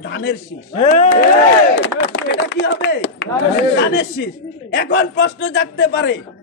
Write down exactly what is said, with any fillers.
ধানের শীষ এটা কি হবে ধানের শীষ এখন প্রশ্ন জাগতে পারে